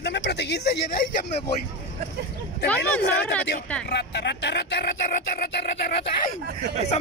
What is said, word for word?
No me protegís de llegar y ya me voy. ¿Cómo no, ratita? Rata, rata, rata, rata, rata, rata, rata, rata.